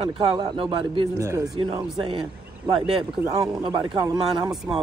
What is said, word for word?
trying to call out nobody's business because, yeah. you know what I'm saying, like that, because I don't want nobody calling mine. I'm a small